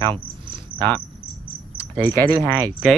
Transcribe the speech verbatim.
không đó. Thì cái thứ hai kế